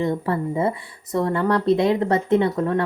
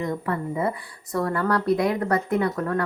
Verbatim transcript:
ಪಂದ್ ಸೊ ನಮ್ಮ ಪಿದಾಯ್ರ್ದು ಬತ್ತಿನಕುಲು